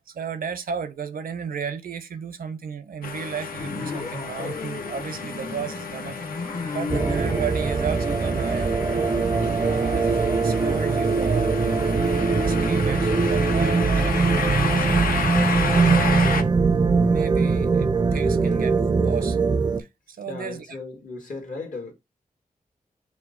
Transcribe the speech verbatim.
So that's how it goes. But in, in reality, if you do something in real life, if you do something harmful, obviously the boss is gonna come to you, and but he is also gonna uh, scold you or scream at you that why you did this. And maybe it, things can get worse. So Yeah, there's as uh, you said, right? Uh,